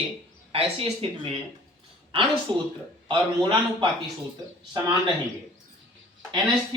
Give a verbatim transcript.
ऐसी स्थिति में अणु सूत्र और मूलानुपाती सूत्र समान रहेंगे। N H three